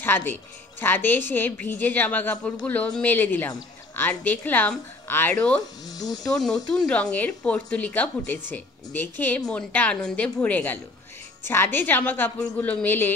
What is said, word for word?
ছাদে ছাদে এসে ভিজে জামা কাপড়গুলো মেলে দিলাম আর দেখলাম আরও দুটো নতুন রঙের পর্তুলিকা ফুটেছে। দেখে মনটা আনন্দে ভরে গেল। ছাদে জামা কাপড়গুলো মেলে